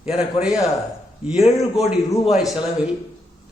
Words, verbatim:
ஏறக்குறைய ஏழு கோடி ரூபாய் செலவில்